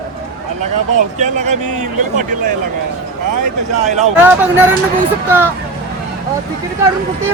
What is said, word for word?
आला का भाऊकी आला का मी इंग्लंड पाटीलला यायला का काय त्याच्या आईला बघणाऱ्यांना बघू शकता तिकीट काढून कुठे